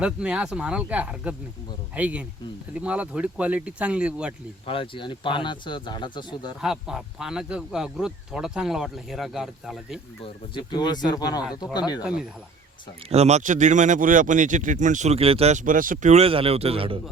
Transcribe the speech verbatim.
हरत नाही असं म्हणाल काय हरकत नाही. बरोबर आहे की नाही. तर मला थोडी क्वालिटी चांगली वाटली फळाची आणि पानाचं झाडाचा सुधार हा पानाचा ग्रोथ थोडा चांगला वाटला, हिरागार झाला ते. बरोबर जे पिवळसरपणा होता तो कमी कमी झाला. मागच्या दीड महिन्यापूर्वी आपण याची ट्रीटमेंट सुरू केली त्यावेळेस बरेचसे पिवळे झाले होते झाड.